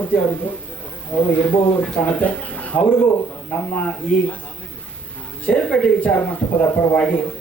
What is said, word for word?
ಅವರಿಗೂ ಅವರು ಇರಬಹುದು ಅಂತ ಕಾಣುತ್ತೆ. ಅವರಿಗೂ ನಮ್ಮ ಈ ಶೇರ್ಪೇಟೆ ವಿಚಾರ ಮಂಟಪದ ಪರವಾಗಿ